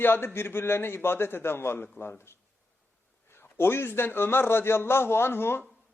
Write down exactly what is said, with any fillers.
ziyade birbirlerine ibadet eden varlıklardır. O yüzden Ömer radıyallahu anhu